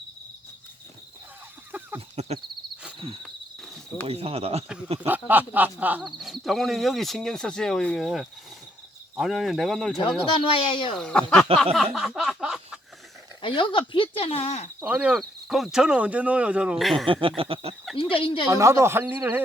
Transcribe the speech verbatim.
뭐 이상하다. 정훈이 여기 신경 쓰세요 이게. 아니 아니 내가 널 잘해요. 여기다 놔야요. 아, 여기가 비었잖아. 아니요, 그럼 저는 언제 넣어요 저는? 인자 인자. 아 나도 할 일을 해.